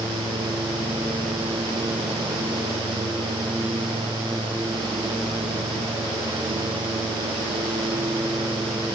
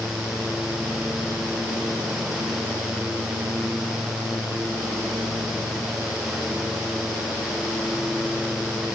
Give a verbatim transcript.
(no speech)